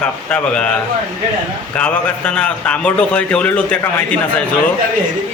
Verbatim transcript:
कापता बघा. गावाक असताना तांबटो खंय ठेवलेलो त्याका माहिती नसायचो.